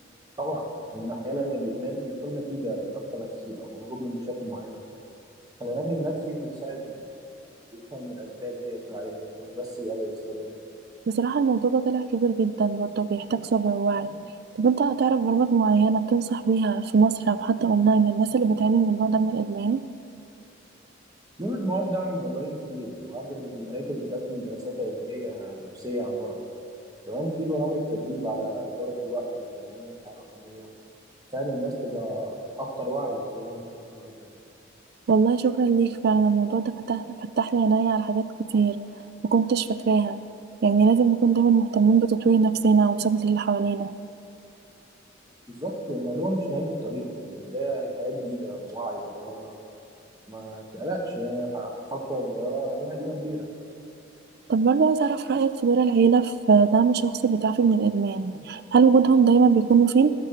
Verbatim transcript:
طبعا لان احيانا الانسان بيكون نتيجه لضغط نفسي او خروج من مشاكل معينه. فالعلاج النفسي بيساعد يفهم الاسباب ديت وعليه مش بس يقلل السلوك. بصراحة الموضوع ده طلع كبير جدا برضه بيحتاج صبر ووعي. طب انت هتعرف برامج معينة بتنصح بيها في مصر أو حتى أونلاين للناس اللي بتعاني من النوع ده من الإدمان؟ في مجموعات دعم موبايل كتير وواحدة من الجمعيات اللي بتقدم جلسات علاجية نفسية عن بعد. كمان في برامج تدريب على إدارة الوقت والتمرين التعاطفية تساعد الناس تبقى أكتر وعي بالكلام الفترة دي. والله شكرا ليك فعلا، الموضوع ده فتح فتح لي عينيا على حاجات كتير مكنتش فاكراها. يعني لازم نكون دايما مهتمين بتطوير نفسنا ومساعدة اللي حوالينا. بالظبط، الموضوع مش نهاية الطريق، ده حياة جديدة ووعي وراحة. ما تقلقش، هي خطوة صغيرة هي نتيجة كبيرة. طب برضه عايزة أعرف رأيك في دور العيلة في دعم الشخص اللي بيتعافي من الإدمان، هل وجودهم دايما بيكون مفيد؟